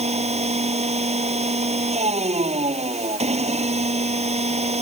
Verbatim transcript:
(no speech)